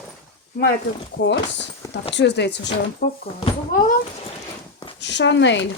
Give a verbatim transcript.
Майкл Корс. Так, цю, здається, вже вам показувала. Шанель